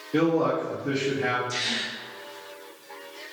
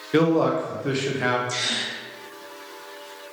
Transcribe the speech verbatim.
feel like this should happen.